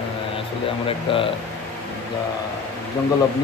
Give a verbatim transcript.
আসলে আমরা একটা জঙ্গল